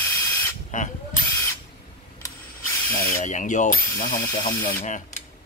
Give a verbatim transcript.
ha. Này là dặn vô, nó không sẽ không ngừng ha.